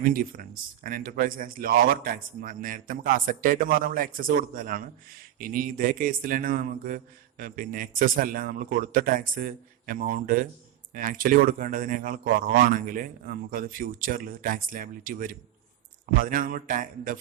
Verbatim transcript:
Difference. And enterprise has lower tax. നേരത്തെ നമുക്ക് asset ആയിട്ട് മാറി നമ്മൾ എക്സസ് കൊടുത്താലാണ്. ഇനി ഇതേ കേസിൽ തന്നെ നമുക്ക് പിന്നെ എക്സസ് അല്ല, നമ്മൾ കൊടുത്ത ടാക്സ് എമൗണ്ട് ആക്ച്വലി കൊടുക്കേണ്ടതിനേക്കാൾ കുറവാണെങ്കിൽ നമുക്കത് ഫ്യൂച്ചറിൽ ടാക്സ് ലയബിലിറ്റി വരും. അപ്പോൾ അതിനാണ് നമ്മൾ ടാ